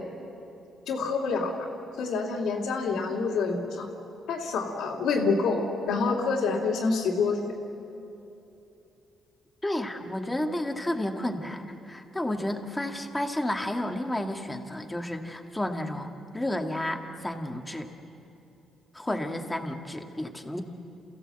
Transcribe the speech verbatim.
就喝不了了，喝起来像岩浆一样又热又烫，太少了，胃不够，然后喝起来就像洗锅水。对呀，我觉得那个特别困难。但我觉得发发现了还有另外一个选择，就是做那种热压三明治，或者是三明治也挺